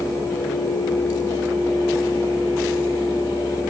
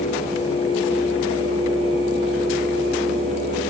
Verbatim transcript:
(no speech)